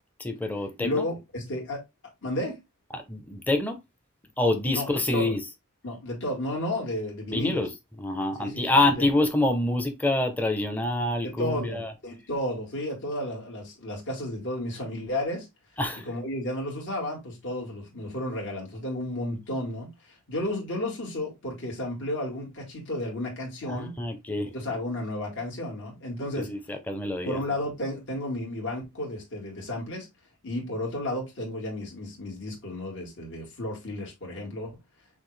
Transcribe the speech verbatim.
Sí, pero tecno. Luego, este, ah, ah, ¿mandé? Ah, ¿tecno? ¿O No, discos de todo. C Ds? No, de todo. No, no, de, de vinilos. Vinilos. Ajá. Sí, Anti- sí, ah, de, antiguos como música tradicional, de todo, cumbia. de todo. Fui a todas la- las, las casas de todos mis familiares y como ellos ya no los usaban, pues todos los- me los fueron regalando. Entonces tengo un montón, ¿no? Yo los, yo los uso porque sampleo algún cachito de alguna canción Ah, y ok. entonces hago una nueva canción, ¿no? Sí, Entonces, sí, sacas por melodías. un lado te- tengo mi, mi banco de, este, de, de samples y por otro lado pues, tengo ya mis, mis, mis discos, ¿no? Desde de Floor Fillers, por ejemplo.